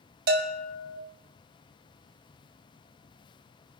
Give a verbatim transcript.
(no speech)